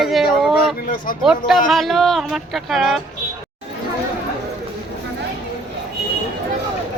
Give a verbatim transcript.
যে ও ওরটা ভালো আমারটা খারাপ।